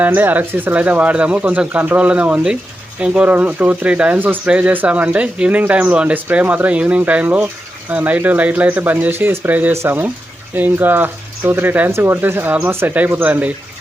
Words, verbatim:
అండి అరక్సిసల్ అయితే వాడదాము, కొంచెం కంట్రోల్లోనే ఉంది. ఇంకో రెండు టూ త్రీ టైమ్స్ స్ప్రే చేస్తామంటే ఈవినింగ్ టైంలో అండి. స్ప్రే మాత్రం ఈవినింగ్ టైంలో నైట్ లైట్లు అయితే బంద్ చేసి స్ప్రే చేస్తాము. ఇంకా టూ త్రీ టైమ్స్ కొడితే ఆల్మోస్ట్ సెట్ అయిపోతుందండి.